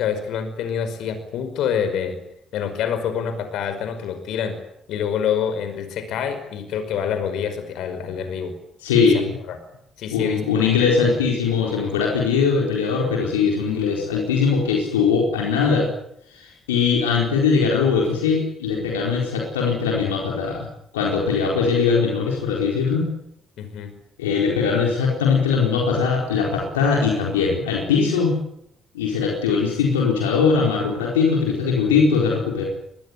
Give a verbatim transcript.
sabes que lo han tenido así a punto de, de, de noquearlo, fue con una patada alta, ¿no? Que lo tiran y luego, luego él se cae y creo que va a las rodillas al, al derribo. Sí, sí, sí, he visto. Un inglés altísimo, se me fue el apellido del peleador, pero sí, es un inglés altísimo que estuvo a nada. Y antes de llegar a la U F C, le pegaron exactamente la misma patada. Cuando peleaba pues el día de menores, por así decirlo, uh-huh. eh, le pegaron exactamente la misma patada, la patada y también al piso. Y se le activó el instinto luchador, amarró un ratito, treinta segunditos, se la recuperó.